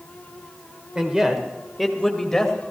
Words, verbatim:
And yet, it would be death